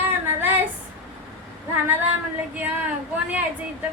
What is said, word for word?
राहणार आहेस राहणार आहे म्हणलं की कोण यायचं इथं